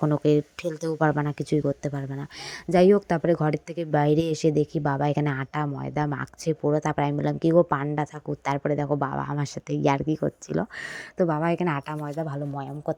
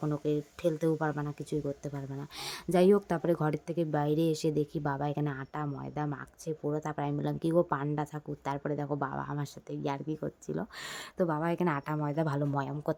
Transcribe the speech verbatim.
কোনোকে ঠেলতেও পারবে না, কিছুই করতে পারবে না। যাই হোক, তারপরে ঘরের থেকে বাইরে এসে দেখি বাবা এখানে আটা ময়দা মাখছে পুরো। তারপরে আমি বললাম কি গো পান্ডা ঠাকুর। তারপরে দেখো বাবা আমার সাথে ইয়ার্কি করছিল। তো বাবা এখানে আটা ময়দা ভালো ময়াম করতে